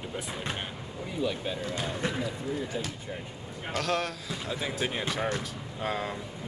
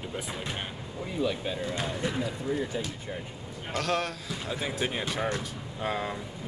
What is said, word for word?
the best that I can. What do you like better, uh, hitting a three or taking a charge? Uh, I think taking a charge. Um,